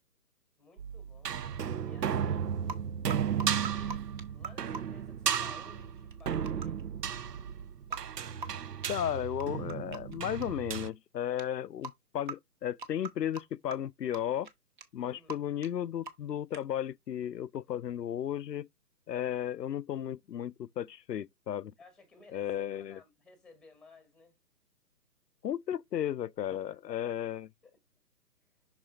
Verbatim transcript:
Muito bom. E assim, lá na empresa que você tá hoje, te paga. Cara, eu, é, mais ou menos. É, o, é, tem empresas que pagam pior, mas uhum. pelo nível do, do trabalho que eu estou fazendo hoje, é, eu não estou muito, muito satisfeito, sabe? Você acha que merece é... receber mais, né? Com certeza, cara. É...